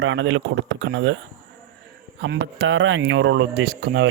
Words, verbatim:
ആണ് ഇതിൽ കൊടുത്തിരിക്കുന്നത്. അമ്പത്താറ് അഞ്ഞൂറുള്ള ഉദ്ദേശിക്കുന്ന